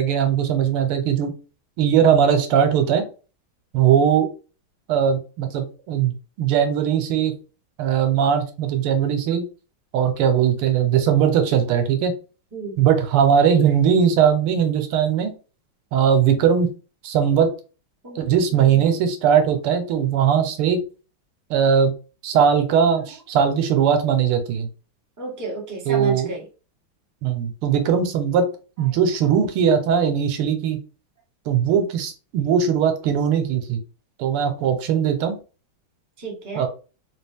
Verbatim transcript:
हमको समझ में आता है कि जो ईयर हमारा स्टार्ट होता है वो आ, मतलब जनवरी से आ, मार्च मतलब जनवरी से और क्या बोलते हैं दिसंबर तक चलता है, ठीक है। बट हमारे हिंदी हिसाब में हिंदुस्तान में आ, विक्रम संवत जिस महीने से स्टार्ट होता है तो वहां से आ, साल का साल की शुरुआत मानी जाती है। ओके ओके, समझ तो गई। हम्म, तो विक्रम संवत जो शुरू किया था इनिशियली की, तो वो किस वो शुरुआत किन्होंने की थी? तो मैं आपको ऑप्शन देता हूँ। ठीक है।